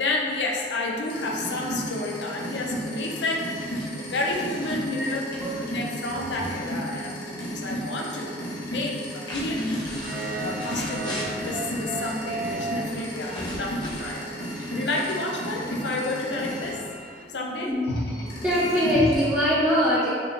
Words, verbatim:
Then yes, I do have some story time. Yes, Nathan, very human period and from that area, because I want to make a really uh, custom. This is something which definitely I would love to try. Would you like to watch that if I were to direct this someday? Definitely, why not?